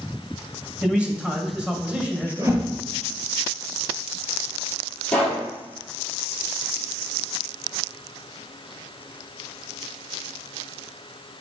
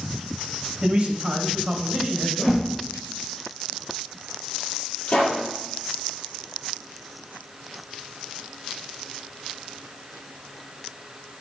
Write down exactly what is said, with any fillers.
In recent times, the composition has been